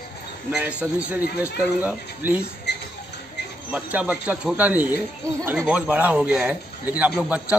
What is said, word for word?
मैं सभी से रिक्वेस्ट करूँगा, प्लीज़, बच्चा बच्चा छोटा नहीं है, अभी बहुत बड़ा हो गया है, लेकिन आप लोग बच्चा